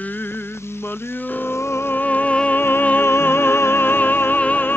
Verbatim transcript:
Malia.